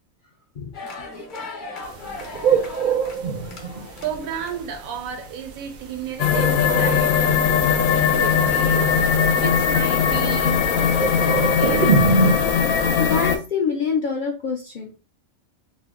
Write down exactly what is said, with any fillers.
Programmed, or is it inherited type uncertainty which might be scary? That's the million dollar question.